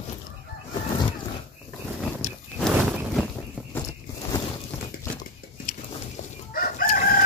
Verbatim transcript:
(no speech)